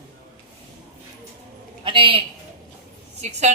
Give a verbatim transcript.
અને શિક્ષણ